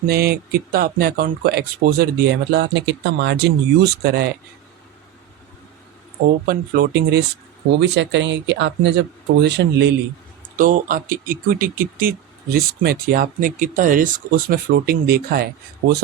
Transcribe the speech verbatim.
आपने कितना अपने अकाउंट को एक्सपोजर दिया है, मतलब आपने कितना मार्जिन यूज़ करा है। ओपन फ्लोटिंग रिस्क वो भी चेक करेंगे कि आपने जब पोजीशन ले ली तो आपकी इक्विटी कितनी रिस्क में थी, आपने कितना रिस्क उसमें फ्लोटिंग देखा है, वो सब